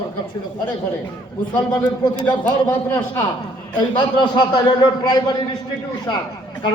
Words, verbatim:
ছিল ঘরে ঘরে মুসলমানের প্রতিটা ঘর মাদ্রাসা। এই মাদ্রাসা তাই হলো প্রাইমারি ইনস্টিটিউশন।